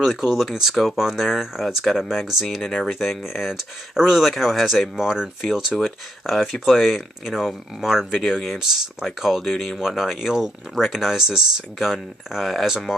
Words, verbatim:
really cool looking scope on there. Uh, it's got a magazine and everything, and I really like how it has a modern feel to it. Uh, if you play, you know, modern video games like Call of Duty and whatnot, you'll recognize this gun uh, as a modern